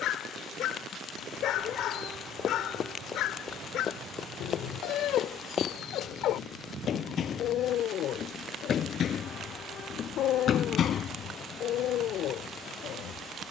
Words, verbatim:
(no speech)